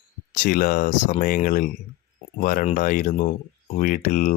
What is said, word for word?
ചില സമയങ്ങളിൽ വരണ്ടായിരുന്നു വീട്ടിൽ